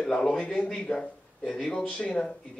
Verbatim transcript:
La lógica indica es digoxina y